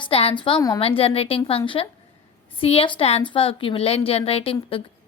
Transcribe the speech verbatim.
stands for moment generating function. C F stands for equivalent generating uh,